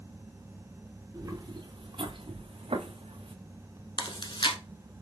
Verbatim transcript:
(no speech)